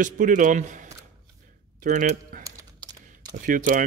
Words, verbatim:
Just put it on, turn it a few times.